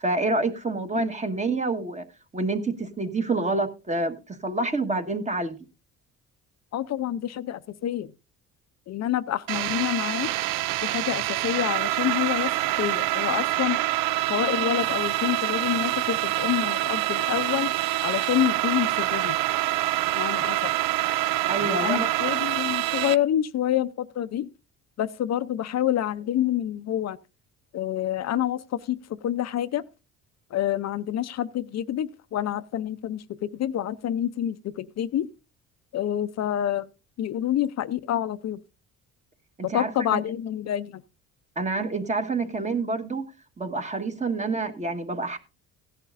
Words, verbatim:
فايه رأيك في موضوع الحنية و... وان انت تسنديه في الغلط، آه، تصلحي وبعدين تعالجي؟ اه طبعا دي حاجة أساسية، إن أنا أبقى حنينة معاه. دي حاجة أساسية علشان هو يثق فيا. هو أصلا سواء الولد أو البنت لازم يثقوا في الأم والأب الأول علشان يديهم سرهم. بمعنى أصح ايوه يعني أنا ده. بقول صغيرين شوية الفترة دي، بس برضو بحاول أعلمهم إن هو آه، أنا واثقة فيك في كل حاجة. آه، ما عندناش حد بيكذب، وأنا عارفة إن أنت مش بتكذب، وعارفة إن أنت مش بتكذبي. آه، فبيقولوا لي الحقيقة على طول. انت عارفة بطبطب كمان، عليهم دايما. انا عارف انت عارفة انا كمان برضو ببقى حريصة ان انا يعني ببقى